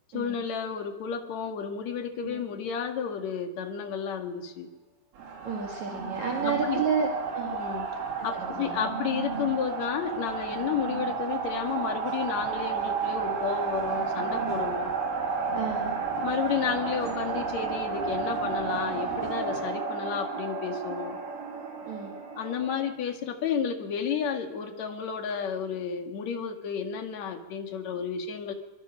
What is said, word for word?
சூழ்நிலை, ஒரு குழப்பம், ஒரு முடிவெடுக்கவே முடியாத ஒரு தருணங்கள்லாம் இருந்துச்சு. ஓ! சரிங்க. அப்படி அந்நேரத்துல ஆ ம். சொல்லுங்க, அப்படி சொல்லுங்க. அப்படி இருக்கும்போது தான், நாங்க என்ன முடிவெடுக்கிறதுன்னே தெரியாம மறுபடியும் நாங்களே எங்களுக்குள்ளயே ஒரு கோவம் வரும், சண்டை போடுவோம். ஆ. மறுபடியும் நாங்களே உட்காந்து, சரி இதுக்கு என்ன பண்ணலாம்? எப்படிதான் இத சரி பண்ணலாம்? அப்படின்னு பேசுவோம். ம். அந்த மாரி பேசுறப்ப எங்களுக்கு வெளியாள் ஒருத்தவங்களோட ஒரு முடிவுக்கு என்னென்ன அப்படின்னு சொல்ற ஒரு விஷயங்கள்